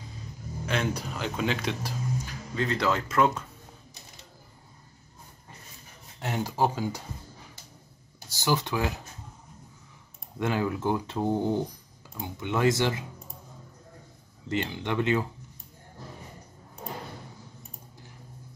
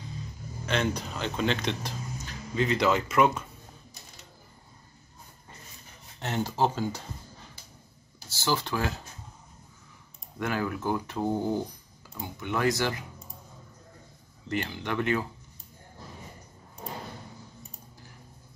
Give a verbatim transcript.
and I connected Vivid Eye Prog and opened software. Then I will go to Mobilizer, B M W,